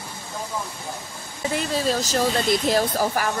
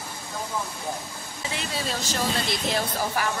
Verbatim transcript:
Today we will show the details of our